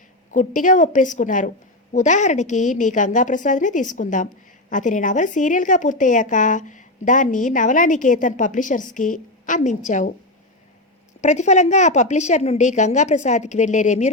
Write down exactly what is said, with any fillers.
గుట్టిగా ఒప్పేసుకున్నారు. ఉదాహరణకి నీ గంగాప్రసాద్నే తీసుకుందాం. అతని నవల సీరియల్గా పూర్తయ్యాక దాన్ని నవలానికేతన్ పబ్లిషర్స్కి అమ్మించావు. ప్రతిఫలంగా ఆ పబ్లిషర్ నుండి గంగాప్రసాద్కి వెళ్లే రెమ్యూ